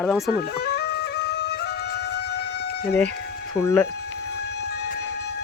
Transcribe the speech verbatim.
താമസമൊന്നുമില്ല. അതെ ഫുള്ള്